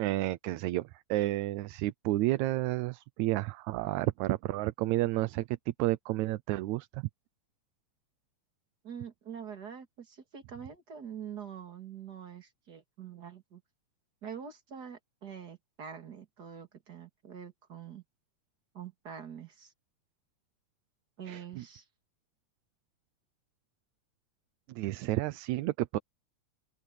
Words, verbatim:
Eh, qué sé yo. Eh, si pudieras viajar para probar comida, no sé qué tipo de comida te gusta. Mm, La verdad, específicamente no, no es que mm, algo. Me gusta eh, carne, todo lo que tenga que ver con, con carnes. Es, De ser así, lo que